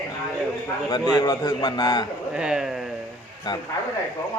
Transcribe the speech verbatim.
วันดีเราถึงวันนาครับ